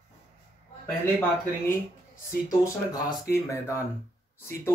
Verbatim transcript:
पहले बात करेंगे शीतोष्ण घास के मैदान। शीतो